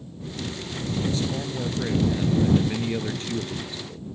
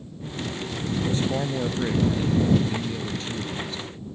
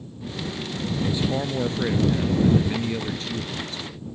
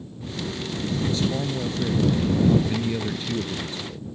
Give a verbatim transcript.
I was far more afraid of him than of any other two of the household.